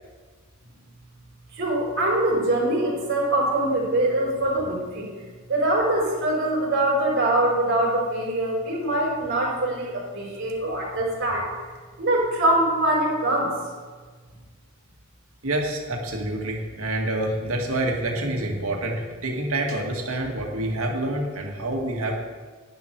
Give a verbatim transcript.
True, and the journey itself often prepares us for the victory. Without the struggle, without the doubt, without the failure, we might not fully appreciate or understand the triumph when it comes. Yes, absolutely. And uh, that's why reflection is important. Taking time to understand what we have learned and how we have